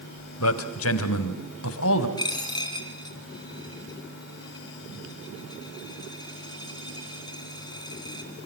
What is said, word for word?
But, gentlemen, of all the...